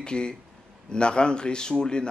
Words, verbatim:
ki nagang risuli na